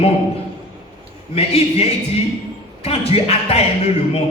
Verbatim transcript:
monde. Mais il vient, il dit, quand Dieu a tant aimé le monde,